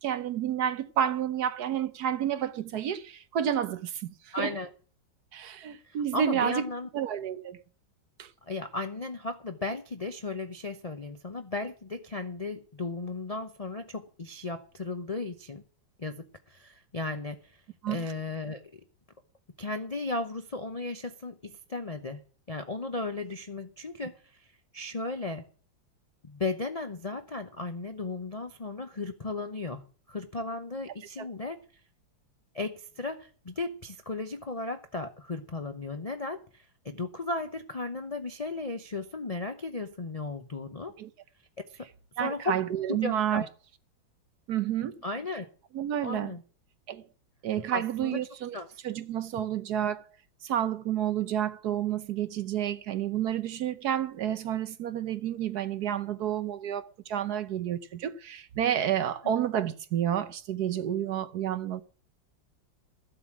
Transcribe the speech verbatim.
kendini dinlen, git banyonu yap, yani, hani, kendine vakit ayır, kocan hazırlasın. Aynen. Bizde Ama bir birazcık yandan öyleydi. Ya, annen haklı. Belki de şöyle bir şey söyleyeyim sana, belki de kendi doğumundan sonra çok iş yaptırıldığı için yazık, yani, Hı hı. eee, kendi yavrusu onu yaşasın istemedi. Yani, onu da öyle düşünmek Çünkü şöyle, bedenen zaten anne doğumdan sonra hırpalanıyor. Hırpalandığı Tabii, için tabii. de ekstra bir de psikolojik olarak da hırpalanıyor. Neden? E, dokuz aydır karnında bir şeyle yaşıyorsun, merak ediyorsun ne olduğunu. Tabii ki. E, so Yani, sonra hop kaygıların var. kucakta. Hı hı. Aynen, Aynen öyle. aynen. E eee, kaygı Aslında çok duyuyorsun, işte, şans. çocuk nasıl olacak, sağlıklı mı olacak, doğum nasıl geçecek? Hani, bunları düşünürken, eee, sonrasında da dediğin gibi, hani, bir anda doğum oluyor, kucağına geliyor çocuk ve, eee, onunla da bitmiyor. İşte, gece uyuyor, uyanma